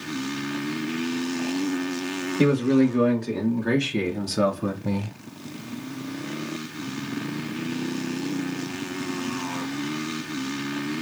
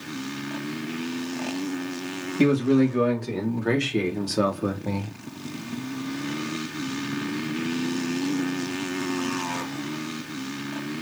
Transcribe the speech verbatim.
He was really going to ingratiate himself with me.